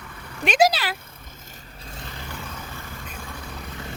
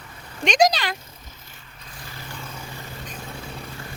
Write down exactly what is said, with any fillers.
Dito na.